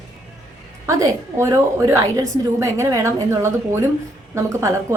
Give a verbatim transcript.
അതെ, ഓരോ ഒരു ഐഡൽസിന് രൂപം എങ്ങനെ വേണം എന്നുള്ളത് പോലും നമുക്ക് പലർക്കും